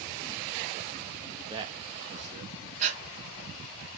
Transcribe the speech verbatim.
that